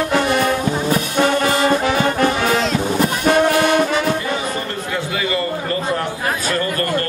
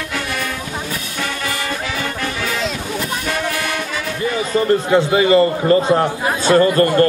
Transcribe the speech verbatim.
Dwie osoby z każdego kloca przechodzą do